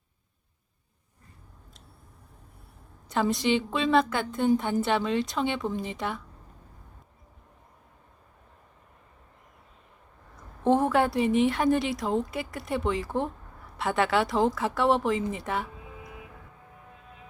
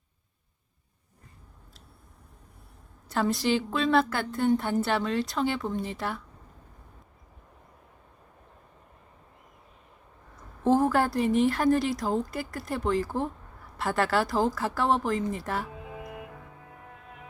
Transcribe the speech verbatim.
잠시 꿀맛 같은 단잠을 청해 봅니다. 오후가 되니 하늘이 더욱 깨끗해 보이고 바다가 더욱 가까워 보입니다.